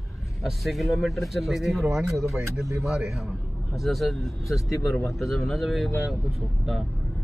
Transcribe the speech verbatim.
अस्सी किलोमीटर चलने गई परवानी हो तो भाई दिल्ली मारे हम अच्छा सस्ती पर बात जब ना जब कुछ होता